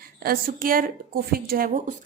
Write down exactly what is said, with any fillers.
सुकियर कोफिक जो है वो उसका